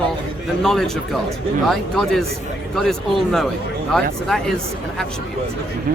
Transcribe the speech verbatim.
the knowledge of God, right? God is God is all-knowing, right? So that is an attribute.